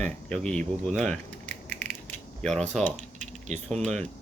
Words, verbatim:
여기 이 부분을 열어서 이 손을